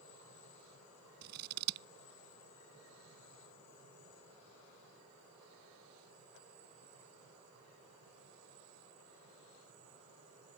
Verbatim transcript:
(no speech)